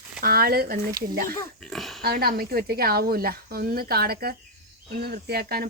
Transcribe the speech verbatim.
ആള് വന്നിട്ടില്ല. അതുകൊണ്ട് അമ്മയ്ക്ക് ഒറ്റയ്ക്ക് ആവൂല. ഒന്ന് കാടൊക്കെ ഒന്ന് വൃത്തിയാക്കാനും